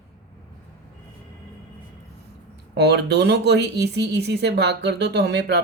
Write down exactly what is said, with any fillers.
और दोनों को ही इसी इसी से भाग कर दो तो हमें प्राप्त